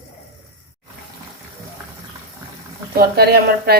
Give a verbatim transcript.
তরকারি আমার প্রায়